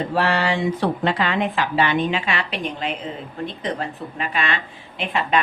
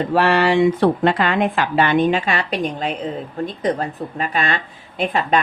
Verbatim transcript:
เกิดวันศุกร์นะคะในสัปดาห์นี้นะคะเป็นอย่างไรเอ่ยคนที่เกิดวันศุกร์นะคะในสัปดาห์